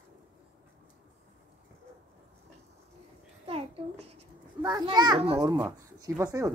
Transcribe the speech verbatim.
Orma, orma. Si paseo.